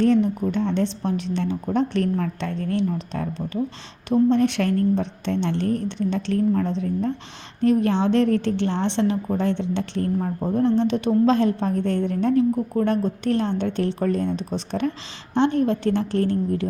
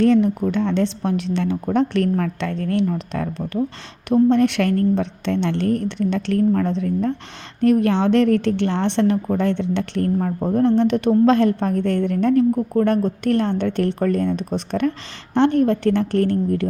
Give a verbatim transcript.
ಕೈಯನ್ನು ಕೂಡ ಅದೇ ಸ್ಪಾಂಜಿಂದನೂ ಕೂಡ ಕ್ಲೀನ್ ಮಾಡ್ತಾ ಇದ್ದೀನಿ. ನೋಡ್ತಾ ಇರ್ಬೋದು ತುಂಬಾ ಶೈನಿಂಗ್ ಬರುತ್ತೆ ನಲ್ಲಿ ಇದರಿಂದ ಕ್ಲೀನ್ ಮಾಡೋದ್ರಿಂದ. ನೀವು ಯಾವುದೇ ರೀತಿ ಗ್ಲಾಸನ್ನು ಕೂಡ ಇದರಿಂದ ಕ್ಲೀನ್ ಮಾಡ್ಬೋದು. ನನಗಂತೂ ತುಂಬ ಹೆಲ್ಪ್ ಆಗಿದೆ ಇದರಿಂದ. ನಿಮಗೂ ಕೂಡ ಗೊತ್ತಿಲ್ಲ ಅಂದರೆ ತಿಳ್ಕೊಳ್ಳಿ ಅನ್ನೋದಕ್ಕೋಸ್ಕರ ನಾನು ಇವತ್ತಿನ ಕ್ಲೀನಿಂಗ್ ವಿಡಿಯೋ